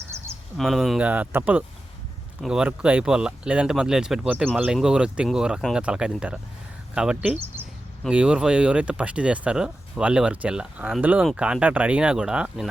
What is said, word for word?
మనం ఇంకా తప్పదు, ఇంకా వర్క్ అయిపోవాలా, లేదంటే మధ్యలో విడిచిపెట్టిపోతే మళ్ళీ ఇంకొకరు వస్తే ఇంకొక రకంగా తలకాయ తింటారు. కాబట్టి ఇంక ఎవరు ఎవరైతే ఫస్ట్ చేస్తారో వాళ్ళే వర్క్ చేయాలి. అందులో కాంట్రాక్టర్ అడిగినా కూడా నేను